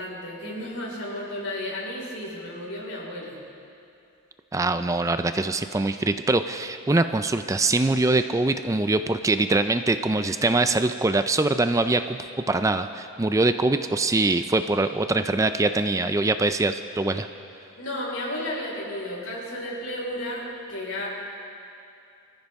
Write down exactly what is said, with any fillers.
¿Qué nos hallamos de una diez? A mí sí, se me murió mi abuela. Ah, no, la verdad que eso sí fue muy crítico. Pero una consulta, ¿sí murió de COVID o murió porque literalmente como el sistema de salud colapsó, ¿verdad? No había cupo para nada. ¿Murió de COVID o sí fue por otra enfermedad que ya tenía? Yo ya padecía tu abuela. No, mi abuela había tenido cáncer de pleura, que era